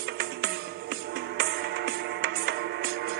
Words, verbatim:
(no speech)